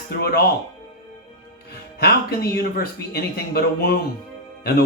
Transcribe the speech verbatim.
through it all. How can the universe be anything but a womb?